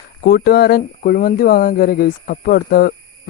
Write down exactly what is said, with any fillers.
കൂട്ടുകാരൻ കുഴിമന്തി വാങ്ങാൻ കയറി ഗൈസ്. അപ്പോൾ അടുത്ത